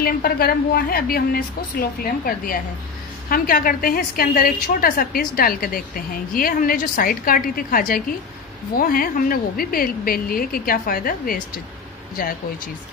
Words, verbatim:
Flame पर गर्म हुआ है। अभी हमने इसको स्लो फ्लेम कर दिया है। हम क्या करते हैं, इसके अंदर एक छोटा सा पीस डाल के देखते हैं। ये हमने जो साइड काटी थी खाजा की वो है, हमने वो भी बेल बेल लिए कि क्या फ़ायदा वेस्ट जाए कोई चीज़।